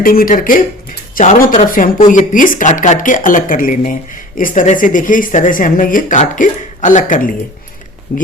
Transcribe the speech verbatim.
Centimetre के चारों तरफ से हमको ये पीस काट काट के अलग कर लेने हैं। इस तरह से देखिए, इस तरह से हमने ये काट के अलग कर लिए।